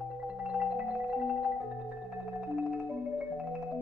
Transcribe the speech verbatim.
(no speech)